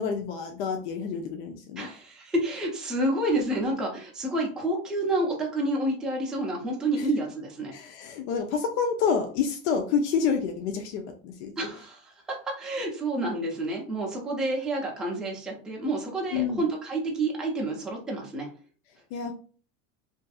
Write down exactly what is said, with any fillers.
流れてバーガーってやり始めてくれるんですよね。すごいですね。なんか、すごい高級なお宅に置いてありそうな、ほんとにいいやつですね。もうなんかパソコンと椅子と空気清浄機だけめちゃくちゃ良かったんですよ、うち。そうなんですね。もうそこで部屋が完成しちゃって、もうそこでほんうん。と快適アイテム揃ってますね。いや